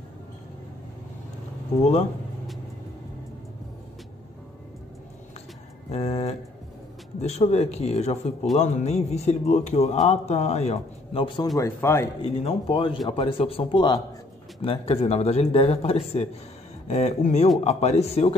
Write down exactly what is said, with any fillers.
Pula. É, deixa eu ver aqui, eu já fui pulando, nem vi se ele bloqueou. Ah, tá, aí ó. Na opção de Wi-Fi, ele não pode aparecer a opção pular, né? Quer dizer, na verdade ele deve aparecer. É, o meu apareceu